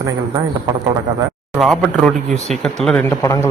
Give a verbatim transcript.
தான் இந்த படத்தோட கதை. ராபர்ட் ரோட்ரிகஸ் இயக்கத்தில் ரெண்டு படங்கள்